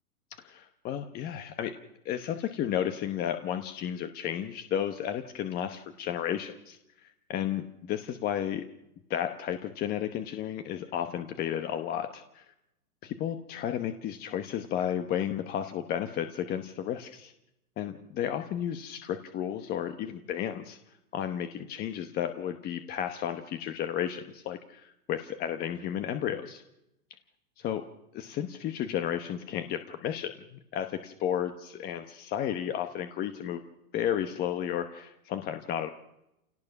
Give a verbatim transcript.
Well, yeah. I mean, it sounds like you're noticing that once genes are changed, those edits can last for generations. And this is why that type of genetic engineering is often debated a lot. People try to make these choices by weighing the possible benefits against the risks. And they often use strict rules or even bans on making changes that would be passed on to future generations, like with editing human embryos. So, since future generations can't give permission, ethics boards and society often agree to move very slowly or sometimes not at all.